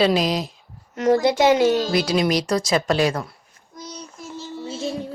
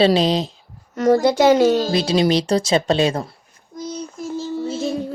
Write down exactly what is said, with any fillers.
మొదటనే వీటిని మీతో చెప్పలేదు.